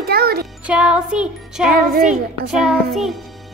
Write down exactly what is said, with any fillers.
Chelsea, Chelsea, Chelsea.